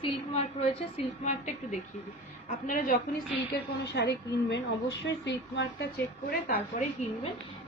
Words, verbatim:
Silk mark রয়েছে, silk মার্কটা একটু দেখিয়ে দিই। আপনারা যখনই সিল্কের কোনো শাড়ি কিনবেন অবশ্যই সিল্ক মার্কটা চেক করে তারপরেই কিনবেন,